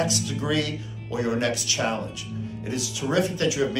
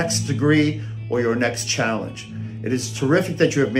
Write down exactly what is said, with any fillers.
next degree or your next challenge. It is terrific that you have made